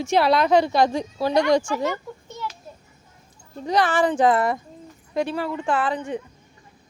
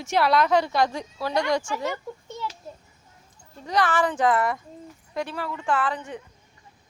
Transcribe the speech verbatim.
அழகா இருக்காது கொண்டு வந்து வச்சது. இது ஆரஞ்சா? பெரியம்மா கொடுத்த ஆரஞ்சு.